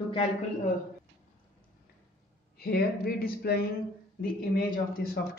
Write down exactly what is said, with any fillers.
To calculate, uh, here we displaying the image of the software.